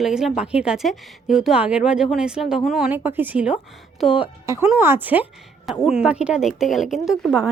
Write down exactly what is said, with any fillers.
চলে গেছিলাম পাখির কাছে, যেহেতু আগের বার যখন এসেছিলাম তখনও অনেক পাখি ছিল, তো এখনও আছে। উট পাখিটা দেখতে গেলে কিন্তু একটু বাগান